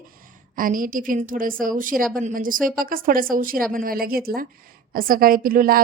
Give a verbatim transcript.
आणि टिफिन थोडंसं उशिरा बन म्हणजे स्वयंपाकच थोडासा उशिरा बनवायला घेतला. सकाळी पिलूला